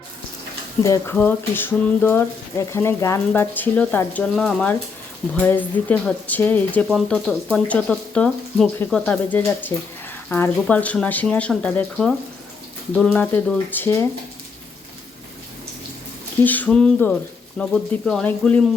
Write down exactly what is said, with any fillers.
দেখো কি সুন্দর এখানে গান বাজছিল, তার জন্য আমার ভয়েস দিতে হচ্ছে। এই যে পঞ্চতত্ত্ব মুখে কথা বেজে যাচ্ছে। আর গোপাল সোনার সিংহাসনটা দেখো দোলনাতে দুলছে, কি সুন্দর। নবদ্বীপে অনেকগুলি